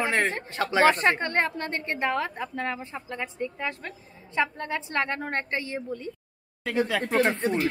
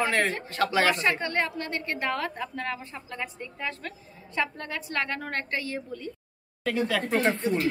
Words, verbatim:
বর্ষাকালে আপনাদেরকে দাওয়াত, আপনারা আবার শাপলা গাছ দেখতে আসবেন। শাপলা গাছ লাগানোর একটা ইয়ে বলি, কিন্তু এক প্রকার ফুল।